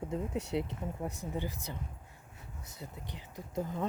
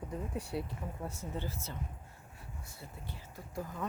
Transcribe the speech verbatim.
подивитися, які там класні деревця. Все-таки тут то гарно.